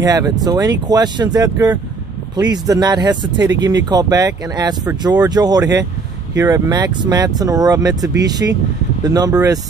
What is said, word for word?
have it. So any questions, Edgar, please do not hesitate to give me a call back and ask for George or Jorge here at Max Matson Aurora Mitsubishi. The number is